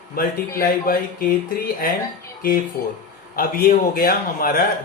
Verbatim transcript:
Multiply by के three and के four. अब ये हो गया हमारा